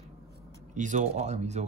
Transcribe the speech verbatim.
Iso, oh, no, Iso.